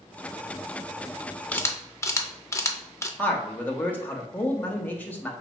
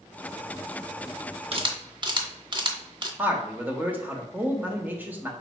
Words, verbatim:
Hard with the words how to hold Mother Nature's mouth.